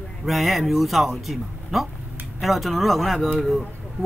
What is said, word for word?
brand ရဲ့အမျိုးအစားကိုကြည့်မှာเนาะအဲ့တော့ကျွန်တော်တို့ကခုနကပြောလို့